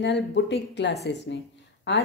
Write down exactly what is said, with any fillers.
Boutique classes में। आज